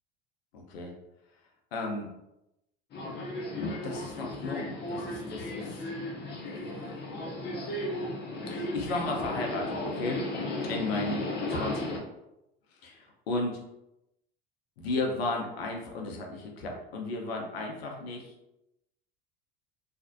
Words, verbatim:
Okay. Ähm, das ist noch jung. Das ist das ist Ich war mal verheiratet, okay, in meinen Zwanzigern. Und wir waren einfach und das hat nicht geklappt. Und wir waren einfach nicht